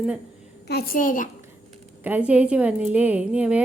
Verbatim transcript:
കസേര ചേച്ചി പറഞ്ഞില്ലേ ഇനി